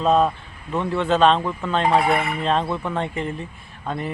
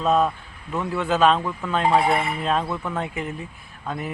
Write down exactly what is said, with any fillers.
मला दोन दिवस झाला आंघोळ पण नाही, माझ्या मी आंघोळ पण नाही केलेली आणि